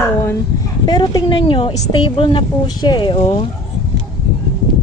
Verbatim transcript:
Pero tingnan nyo, stable na po siya eh, oh.